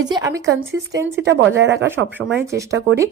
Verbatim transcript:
যে আমি কনসিস্টেন্সিটা বজায় রাখার সবসময় চেষ্টা করি।